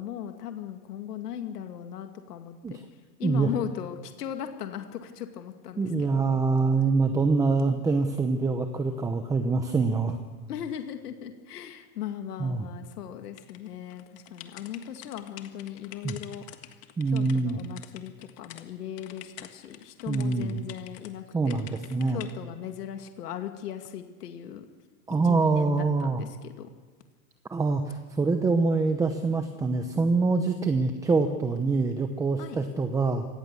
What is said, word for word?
もう多分今後ないんだろうなとか思って、今いや、思うと貴重だったなとかちょっと思ったんですいやけど。ー、今どんな伝染病が来るかわかりませんよ。まあまあまあ、そうですね。確かに、あの年は本当にいろいろ、う京都のおん、祭りとかも異例でしたし、人うも全ん、然いなくそうなんて、です京ね。都が珍しく歩きやすいっていうあいち、にねんだったんですけど。あ、ああ、それで思い出しましたね。その時期に京都に旅行はい。した人が、